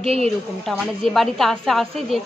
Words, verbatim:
গিয়ে এরকমটা মানে যে বাড়িতে আসে আসে যে